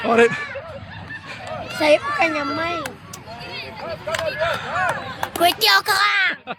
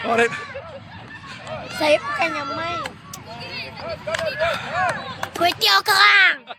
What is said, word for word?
Got it. Save the money. Quit your car.